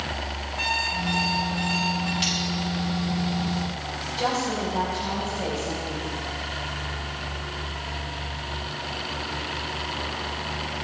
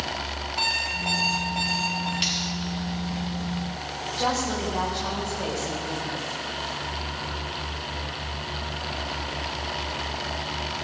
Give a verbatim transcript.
Just look at that child's face and think.